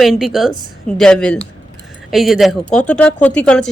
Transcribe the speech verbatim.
Pentacles, devil. এই যে দেখো কতটা ক্ষতি করার